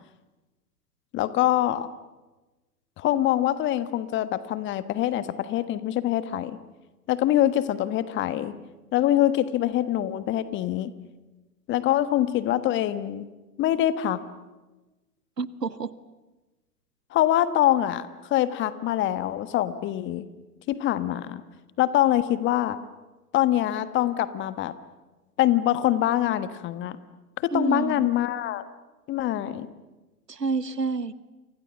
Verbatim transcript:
แล้วก็คงมองว่าตัวเองคงจะแบบทำงานประเทศไหนสักประเทศหนึ่งที่ไม่ใช่ประเทศไทยแล้วก็มีธุรกิจส่วนตัวประเทศไทยแล้วก็มีธุรกิจที่ประเทศโน้นประเทศนี้แล้วก็คงคิดว่าตัวเองไม่ได้พักเพราะว่าตองอ่ะเคยพักมาแล้วสองปีที่ผ่านมาแล้วตองเลยคิดว่าตอนเนี้ยตองกลับมาแบบเป็นคนบ้างานอีกครั้งอ่ะคืออืตองบ้างานมามกพี่หมายใช่ใช่